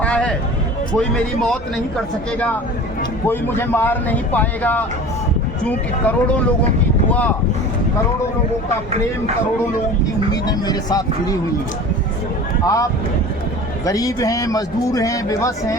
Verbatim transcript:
है कोई मेरी मौत नहीं कर सकेगा, कोई मुझे मार नहीं पाएगा, क्योंकि करोड़ों लोगों की दुआ, करोड़ों लोगों का प्रेम, करोड़ों लोगों की उम्मीदें मेरे साथ जुड़ी हुई हैं। आप गरीब हैं, मजदूर हैं, बेबस हैं।